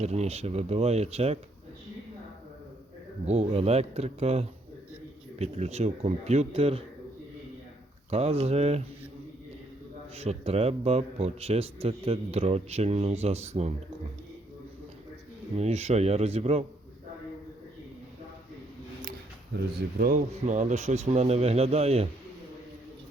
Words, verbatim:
Верніше вибиває чек, був електрика, підключив комп'ютер, каже, що треба почистити дротчильну заслонку. Ну і що, я розібрав? Розібрав, ну але щось вона не виглядає